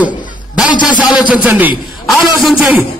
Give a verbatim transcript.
దయచేసి ఆలోచించండి. ఆలోచించి